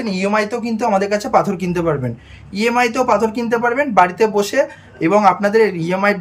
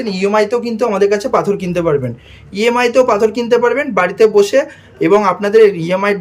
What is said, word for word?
ইএমআইতেও কিন্তু আমাদের কাছে পাথর কিনতে পারবেন, ইএমআইতেও পাথর কিনতে পারবেন বাড়িতে বসে, এবং আপনাদের ইএমআই